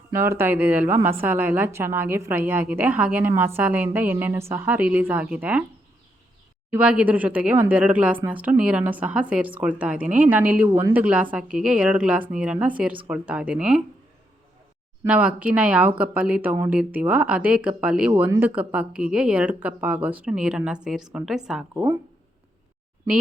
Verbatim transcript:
ನೋಡ್ತಾ ಇದ್ದೀರಿ ಅಲ್ವಾ, ಮಸಾಲ ಎಲ್ಲ ಚೆನ್ನಾಗಿ ಫ್ರೈ ಆಗಿದೆ. ಹಾಗೆಯೇ ಮಸಾಲೆಯಿಂದ ಎಣ್ಣೆನೂ ಸಹ ರಿಲೀಸ್ ಆಗಿದೆ. ಇವಾಗ ಇದ್ರ ಜೊತೆಗೆ ಒಂದೆರಡು ಗ್ಲಾಸ್ನಷ್ಟು ನೀರನ್ನು ಸಹ ಸೇರಿಸ್ಕೊಳ್ತಾ ಇದ್ದೀನಿ. ನಾನಿಲ್ಲಿ ಒಂದು ಗ್ಲಾಸ್ ಅಕ್ಕಿಗೆ ಎರಡು ಗ್ಲಾಸ್ ನೀರನ್ನು ಸೇರಿಸ್ಕೊಳ್ತಾ ಇದ್ದೀನಿ. ನಾವು ಅಕ್ಕಿನ ಯಾವ ಕಪ್ಪಲ್ಲಿ ತೊಗೊಂಡಿರ್ತೀವೋ ಅದೇ ಕಪ್ಪಲ್ಲಿ ಒಂದು ಕಪ್ ಅಕ್ಕಿಗೆ ಎರಡು ಕಪ್ ಆಗೋಷ್ಟು ನೀರನ್ನು ಸೇರಿಸ್ಕೊಂಡ್ರೆ ಸಾಕು.